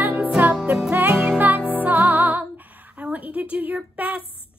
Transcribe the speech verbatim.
hands up, they're playing that song. I want you to do your best